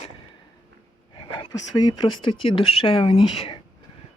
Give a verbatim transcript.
по своїй простоті душевній.